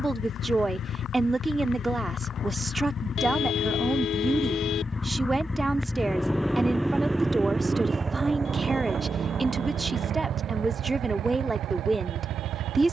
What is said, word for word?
trembled with joy, and looking in the glass, was struck dumb at her own beauty. She went downstairs, and in front of the door stood a fine carriage, into which she stepped and was driven away like the wind. These